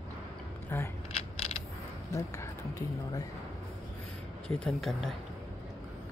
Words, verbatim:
Đây, tất cả thông tin vào đây, trên thân cần đây.